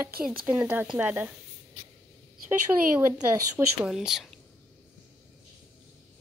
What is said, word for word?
Kids spin the dark matter, especially with the Swiss ones.